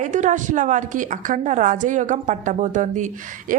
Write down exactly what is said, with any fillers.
ఐదు రాశుల వారికి అఖండ రాజయోగం పట్టబోతోంది.